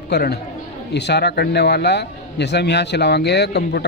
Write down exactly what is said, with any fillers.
उपकरण, इशारा करने वाला, जैसे हम यहाँ चलाएंगे कंप्यूटर